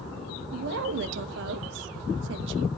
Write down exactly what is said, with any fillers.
"Well, little folks," said she.